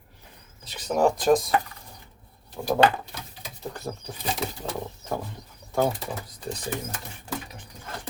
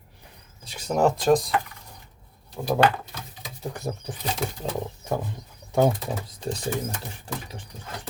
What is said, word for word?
Dışkısını atacağız. Burada ben dur kızım dur dur dur. Tamam tamam tamam. Strese yine dur dur dur dur.